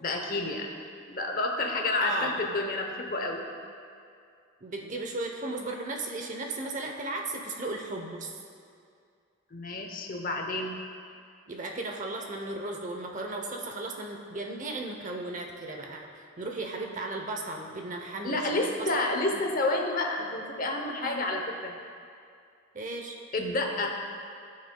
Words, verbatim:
ده اكيد يعني ده, ده اكتر حاجه انا عارفاها في اه الدنيا، انا بحبه قوي. بتجيبي شويه حمص برضه نفس الشيء، نفس ما سلقت العدس بتسلقي الحمص. ماشي، وبعدين؟ يبقى كده خلصنا من الرز والمكرونه والصلصه، خلصنا من جميع المكونات كده بقى. نروح يا حبيبتي على البصل، بدنا نحمر لا شويه بصل. لسه لسه ثواني بقى، انت نسيتي اهم حاجه على فكره، ايش؟ الدقه.